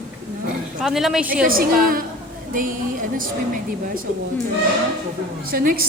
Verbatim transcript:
Sa kanila may shield Kasi pa. nga, they ano, swim eh, diba, sa water. So next